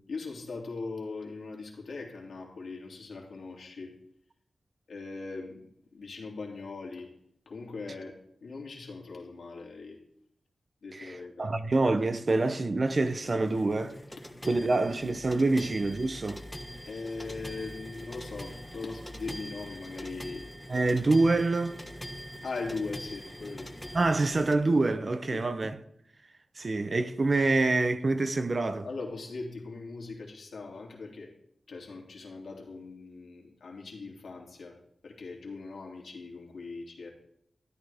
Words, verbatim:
Io sono stato in una discoteca a Napoli, non so se la conosci, eh, vicino Bagnoli. Comunque non mi ci sono trovato male lì, detto la A verità. Bagnoli, aspetta, là, ci- là ce ne stanno due. Quelli là, ce ne stanno due vicino, giusto? Eh, non lo so, prova a dirmi i nomi magari. Eh, Duel. Ah, il due, sì, quello lì. Ah, sei stato al Duel, ok, vabbè. Sì, e come, come ti è sembrato? Allora posso dirti come musica ci stava, anche perché cioè, sono- ci sono andato con amici di infanzia, perché giù non ho amici con cui ci è